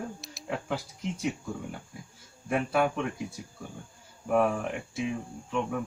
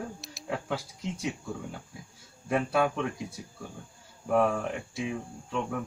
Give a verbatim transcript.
first কি check করবেন আপনি, দেন তারপরে কি চেক করবেন, বা একটি প্রবলেম